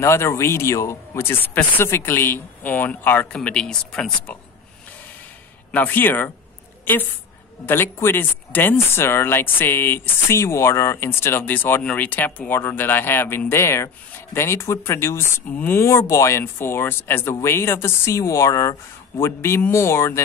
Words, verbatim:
another video which is specifically on Archimedes' principle. Now here, if the liquid is denser, like say seawater instead of this ordinary tap water that I have in there, then it would produce more buoyant force, as the weight of the seawater would be more than